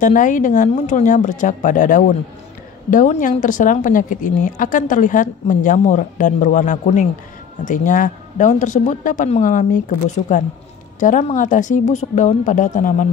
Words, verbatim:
ditandai dengan munculnya bercak pada daun. Daun yang terserang penyakit ini akan terlihat menjamur dan berwarna kuning. Nantinya, daun tersebut dapat mengalami kebusukan. Cara mengatasi busuk daun pada tanaman